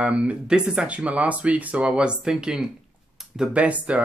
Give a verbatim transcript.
Um, this is actually my last week, so I was thinking the best uh,